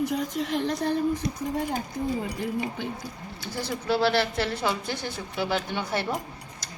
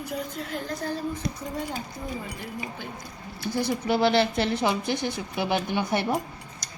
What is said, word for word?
Just ହେଲା ତାହେଲେ ମୁଁ ଶୁକ୍ରବାର ରାତିରେ କରିଦେବି ମୋ ପାଇଁ। ସେ ଶୁକ୍ରବାର ଆକ୍ଚୁଆଲି ସରୁଛି, ସେ ଶୁକ୍ରବାର ଦିନ ଖାଇବ।